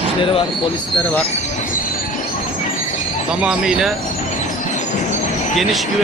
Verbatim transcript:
işleri var, polisleri var. Tamamıyla geniş güven